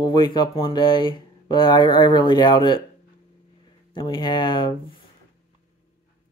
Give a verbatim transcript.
we'll wake up one day, but I, I really doubt it. Then we have